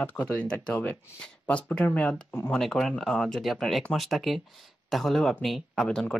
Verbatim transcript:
মেয়াদ কতদিন থাকতে হবে? পাসপোর্টের মেয়াদ মনে করেন যদি আপনার এক মাস থাকে তাহলেও আপনি আবেদন করতে